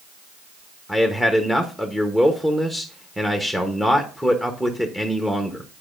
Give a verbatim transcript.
I have had enough of your willfulness, and I shall not put up with it any longer.